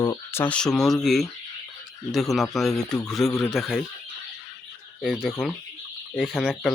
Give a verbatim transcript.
তো চারশো মুরগি দেখুন, আপনাদের একটু ঘুরে ঘুরে দেখাই। এই দেখুন, এখানে একটা